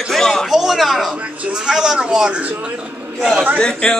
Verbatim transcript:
Pulling on him. It's Highlander water. God damn.